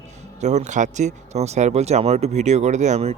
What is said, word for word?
যখন খাচ্ছি তখন স্যার বলছে আমার একটু ভিডিও করে দে, আমি